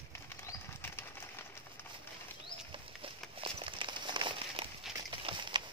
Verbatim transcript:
(no speech)